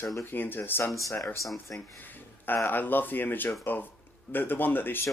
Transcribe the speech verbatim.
or looking into a sunset or something. Uh, I love the image of, of the, the one that they show